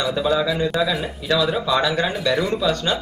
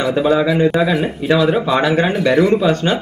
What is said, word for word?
නැවත බලා ගන්න යොදා ගන්න. ඊට අමතරව පාඩම් කරන්න බැරි වුණු ප්‍රශ්න